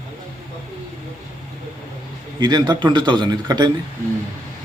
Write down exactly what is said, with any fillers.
ఇది ఎంత twenty thousand ఇది కట్ అయింది.